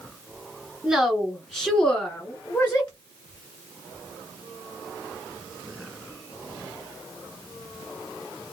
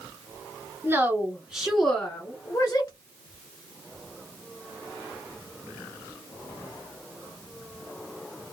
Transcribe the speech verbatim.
No, sure. Was it?